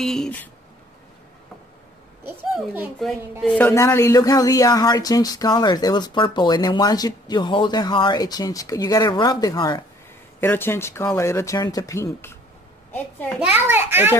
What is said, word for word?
This one can't turn it So Natalie, look how the uh, heart changed colors. It was purple, and then once you you hold the heart, it changed. You gotta rub the heart. It'll change color. It'll turn to pink. It's a now it